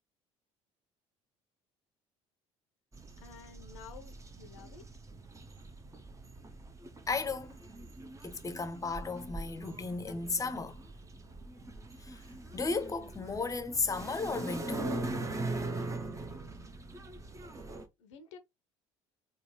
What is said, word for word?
And now you love it? I do. It's become part of my routine in summer. Do you cook more in summer or winter? Winter